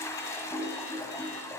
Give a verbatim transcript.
(no speech)